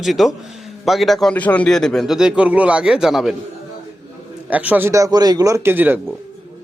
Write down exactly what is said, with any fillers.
উচিত বাকিটা কন্ডিশন দিয়ে নেবেন। যদি এই কোরগুলো লাগে জানাবেন। একশো আশি টাকা করে এগুলোর কেজি রাখবো।